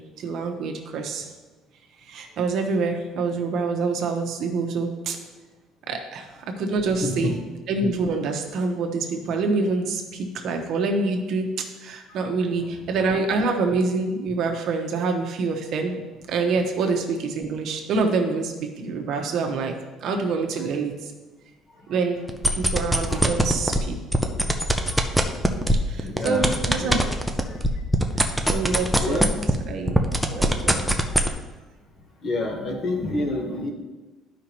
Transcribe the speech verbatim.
the language because I was everywhere. I was Yoruba, I was Hausa, I was Igbo. So I, I could not just say, let me even understand what these people are. Let me even speak like, or let me do, not really. And then I, I have amazing Yoruba friends. I have a few of them. And yet, what they speak is English. None of them even speak Yoruba. So I'm like, how do you want me to learn it? When people around me don't speak. So, Yeah. that's Well, I, Yeah, I think you know.